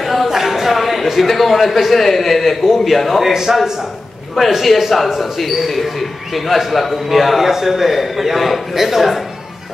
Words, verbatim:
Lo siente como una especie de, de, de cumbia, ¿no? De salsa. Bueno, sí, es salsa, sí, sí, sí. Sí, no es la cumbia. No, ser de, de,